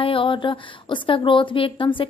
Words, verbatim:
और उसका ग्रोथ भी एकदम से